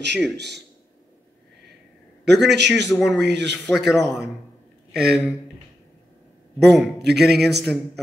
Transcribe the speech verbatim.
choose. They're going to choose the one where you just flick it on and boom, you're getting instant